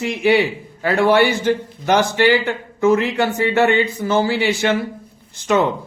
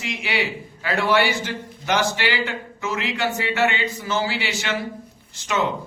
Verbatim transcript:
A advised the state to reconsider its nomination. Stop.